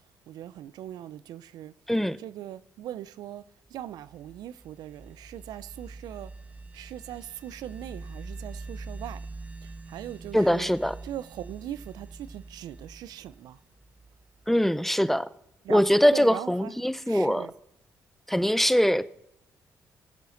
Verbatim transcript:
我觉得很重要的就是，嗯，这个问说要买红衣服的人是在宿舍，是在宿舍内还是在宿舍外？还有就是的，是的，这个红衣服它具体指的是什么？嗯，是的，我然后，觉得这个然后发红衣服是肯定是